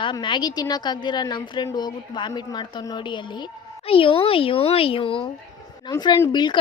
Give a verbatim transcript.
Maggi ತಿನ್ನಕ್ಕಾಗ್ದಿರ ನಮ್ಮ friend ಹೋಗ್ಬಿಟ್ಟು vomit ಮಾಡ್ತಾವ್ ನೋಡಿ ಅಲ್ಲಿ. ಅಯ್ಯೋ ಅಯ್ಯೋ ಅಯ್ಯೋ ನಮ್ಮ ಫ್ರೆಂಡ್ ಬಿಲ್